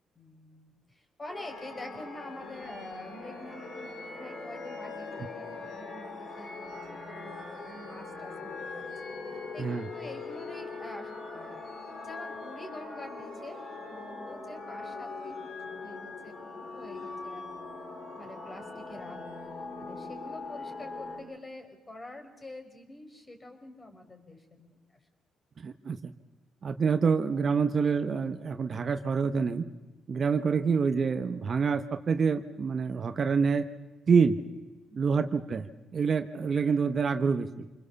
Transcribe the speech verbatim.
হুম। অনেক এই দেখেন না আমাদের আ মেঘনা নদীতে মনে হয় কয়েকদিন আগেও দেখলাম মেঘনা নদীতে এরকম ছোট, ছোট মা মাছ-টাছ মরে যাচ্ছে। এগুলো হুম। তো এগুলোরই আ কারণ। যেমন বুড়িগঙ্গার নিচে বলল যে পাঁচ সাত দিন উঁচু হয়ে গেছে, ভর্তি হয়ে গেছে এত মানে প্লাস্টিকের আবর্জনা। মানে সেগুলো পরিষ্কার করতে গেলে করার যে জিনিস সেটাও কিন্তু আমাদের দেশের নেই আসলে। হ্যাঁ, আচ্ছা। আপনি হয়তো গ্রামাঞ্চলের আ এখন ঢাকা শহরেও তো নেই। গ্রামে করে কি ওই যে ভাঙা সবচাইতে মানে হকাররা নেয় টিন, লোহার টুকরা। এগুলা এগুলা কিন্তু ওদের আগ্রহ বেশি।